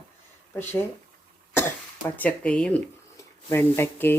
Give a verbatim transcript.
പക്ഷേ പച്ചക്കയും വെണ്ടയ്ക്കയും